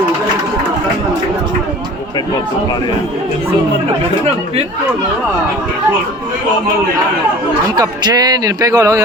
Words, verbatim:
เป็นบทสุภาษิตซึ่งมันเป็นเรื่องพิษก็หรือว่ามันกับเจนนี่เป็นก็แล้ว